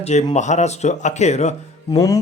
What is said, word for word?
जे महाराष्ट्र अखेर मुंबई